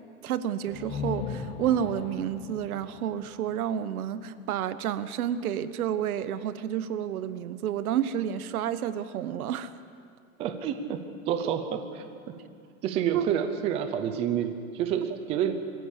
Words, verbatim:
他总结之后问了我的名字，然后说让我们把掌声给这位，然后他就说了我的名字，我当时脸刷一下就红了。多好啊！这是一个非常非常好的经历，就是给了